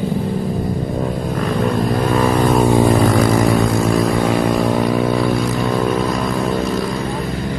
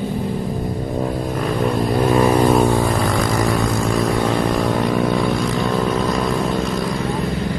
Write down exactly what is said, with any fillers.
(no speech)